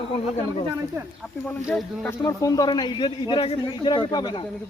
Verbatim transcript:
আপনি বলেন যে কাস্টমার ফোন ধরে না, ঈদের ঈদের আগে ঈদের আগে পাবে না।